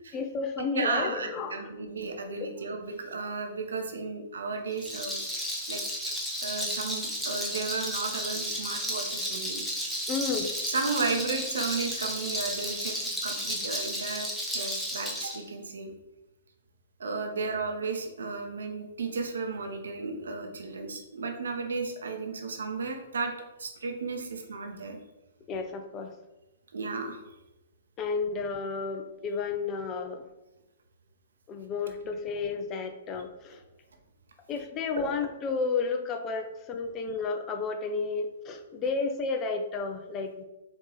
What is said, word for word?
It's so funny, Yeah, right? I completely agree with you bec- uh, because in our days, uh, like uh, some uh, they were not allowing smartwatches only. Mm. Some vibrate sound is coming. Uh, the effect is complete. Uh, it has flashbacks. We can say uh, they are always uh, when teachers were monitoring uh, children's. But nowadays, I think so. Somewhere that strictness is not there. Yes, of course. Yeah. And uh, even uh, more to say is that uh, if they want to look up at something uh, about any, they say that uh, like